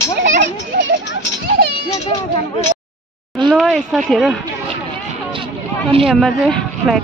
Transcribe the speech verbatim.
ल साथीहरु अन्यमा चाहिँ फ्लाइट